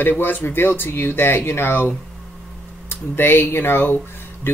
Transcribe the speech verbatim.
But it was revealed to you that, you know, they, you know,